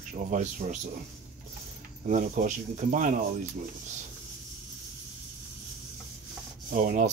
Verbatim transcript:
or vice versa. And then of course you can combine all these moves. Oh, and also